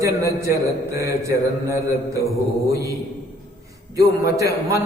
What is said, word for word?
चन चरत चरण रत होई। जो मच मन